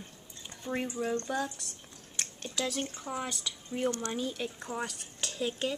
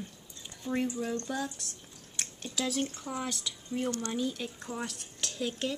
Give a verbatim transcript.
free Robux. It doesn't cost real money, it costs tickets.